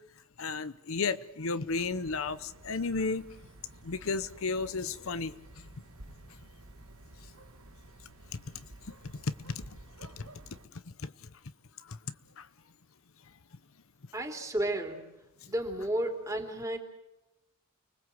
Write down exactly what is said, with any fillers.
and yet your brain laughs anyway because chaos is funny. I swear, the more unhinged